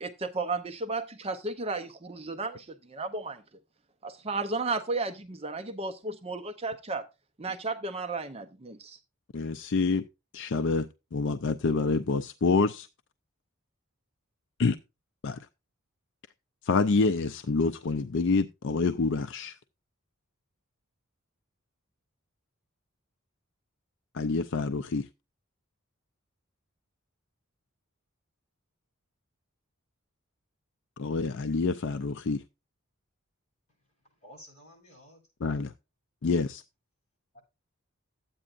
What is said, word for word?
اتفاقا بشه باید تو کسایی که رأی خروج دادن میشه دیگه، نه با من که. پس فرزانه حرفای عجیب میزنه. اگه باسپورس ملغا کرد کرد، نکرد به من رأی ندید. نیکس. مرسی. شب موقت برای باسپورس. بله فقط یه اسم لطف کنید بگید. آقای هورخش، علی فرخی، آقای علی فرخی. آقا صدا من میاد؟ بله. یس.